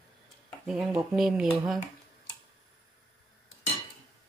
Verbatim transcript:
Đừng ăn bột nêm nhiều hơn.